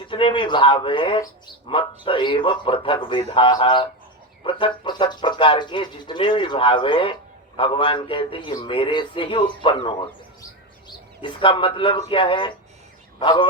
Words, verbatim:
जितने भी भाव है मत्त एव पृथक विधाः, पृथक पृथक प्रकार के जितने भी भाव है भगवान कहते ये मेरे से ही उत्पन्न होते। इसका मतलब क्या है? भगवान